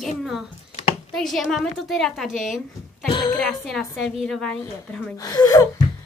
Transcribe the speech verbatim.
No, takže máme to teda tady, takhle krásně naservírovaný, je, promiň.